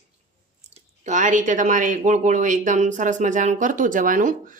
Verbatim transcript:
તો આ રીતે તમારે ગોળ ગોળ એકદમ સરસ મજાનું કરતું જવાનું